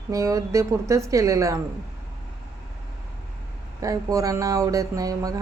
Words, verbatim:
नैवेद्य पुरतंच केलेलं आम्ही. काही पोरांना आवडत नाही, मग